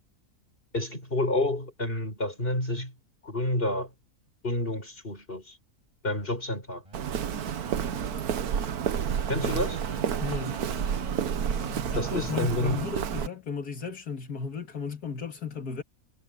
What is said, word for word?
Es gibt wohl auch, ähm, das nennt sich Gründer Gründungszuschuss beim Jobcenter. Kennst du das? Ne. Das ist, wenn, wenn, gesagt, wenn man sich selbstständig machen will, kann man sich beim Jobcenter bewerben.